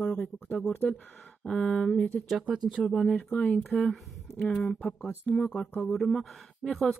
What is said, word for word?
կարող եք օգտագործել, եթե ճակված ինչ-որ բաներ կա, ինքը փափկացնում է, կարգավորում է, մի խոսք